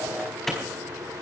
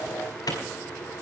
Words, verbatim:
(no speech)